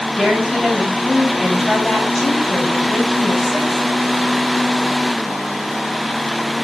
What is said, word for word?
Guaranteed under food and drug act two for thirteen oh six.